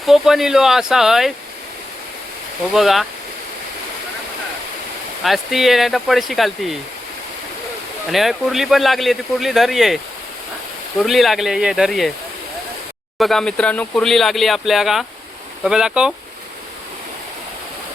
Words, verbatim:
कोकण इलो असा है हो बघा आस्ती ये नाही तर पडशी खालती आणि कुर्ली पण लागली ती कुर्ली धरी आहे कुर्ली लागली ये धरी आहे बघा मित्रांनो कुर्ली लागली आपल्या का बाबा दाखव